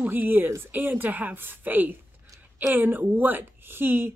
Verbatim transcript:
who he is and to have faith in what he